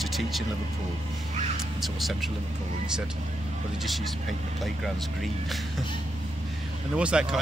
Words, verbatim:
to teach in Liverpool, in sort of central Liverpool, and he said, well, they just used to paint the playgrounds green. And there was that kind